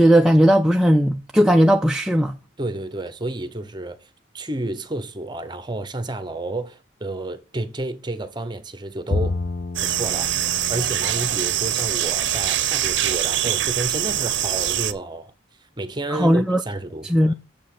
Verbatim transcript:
觉得感觉到不是很，就感觉到不适嘛。对对对，所以就是去厕所，然后上下楼，呃，这这这个方面其实就都不错了。而且呢，你比如说像我在泰国住，然后这边真的是好热哦，每天都是好热，三十度。是。